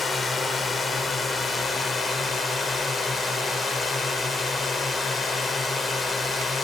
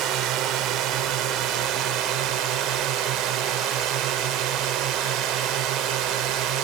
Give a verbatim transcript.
(no speech)